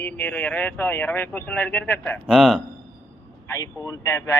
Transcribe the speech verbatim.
మీరు ఇరవై ఇరవై క్వశ్చన్లు అడిగారు కదా సార్, అవి ఫోన్ ట్యాప్